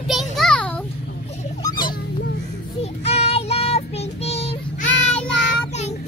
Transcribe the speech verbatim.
Bingo! See, I love pink things. I love pink